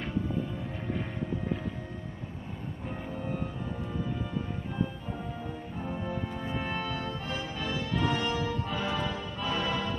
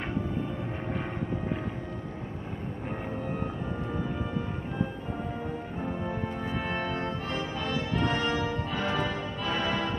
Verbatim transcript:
(no speech)